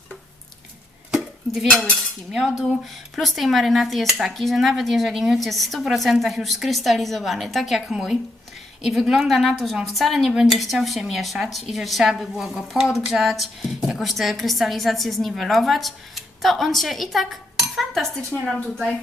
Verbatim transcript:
Dwie łyżki miodu. Plus tej marynaty jest taki, że nawet jeżeli miód jest w stu procentach już skrystalizowany, tak jak mój, i wygląda na to, że on wcale nie będzie chciał się mieszać i że trzeba by było go podgrzać, jakoś tę krystalizację zniwelować, to on się i tak fantastycznie nam tutaj